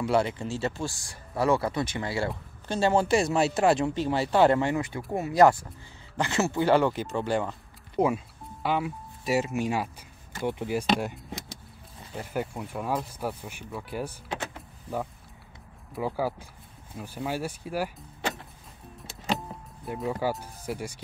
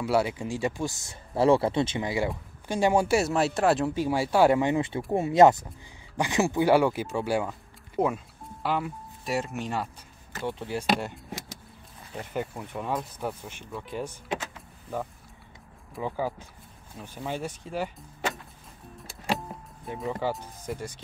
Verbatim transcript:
asamblare. Când e depus la loc, atunci e mai greu. Când demontezi, mai tragi un pic mai tare, mai nu știu cum, iasă. Dacă îmi pui la loc e problema. Bun, am terminat. Totul este perfect funcțional. Stați să și blochez. Da. Blocat nu se mai deschide. Deblocat se deschide.